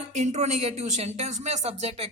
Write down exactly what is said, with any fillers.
इंट्रोनेगेटिव sentence में subject